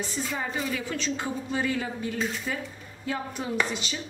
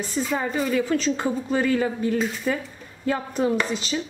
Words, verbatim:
Sizler de öyle yapın çünkü kabuklarıyla birlikte yaptığımız için